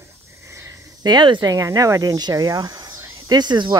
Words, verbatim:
The other thing I know I didn't show y'all, this is what